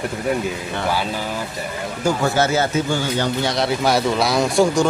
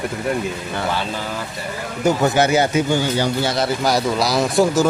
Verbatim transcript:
Betul-betul nggih, panas. Itu Bos Karyadi yang punya karisma itu langsung turun